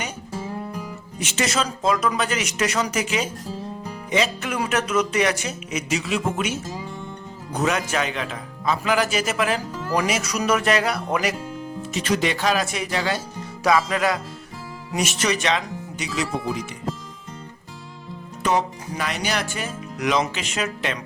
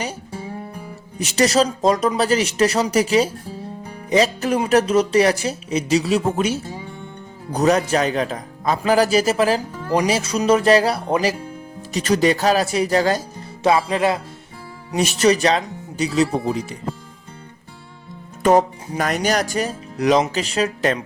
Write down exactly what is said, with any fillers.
Station Paltan বাজার station থেকে এক কিলোমিটার দূরত্বে আছে এই দিঘলি পুকুরি ঘোরার জায়গাটা। আপনারা যেতে পারেন, অনেক সুন্দর জায়গা, অনেক কিছু দেখার আছে এই জায়গায়। তো আপনারা নিশ্চয়ই যান দিঘলি পুকুরিতে। টপ নাইনে আছে লঙ্কেশ্বর টেম্পল।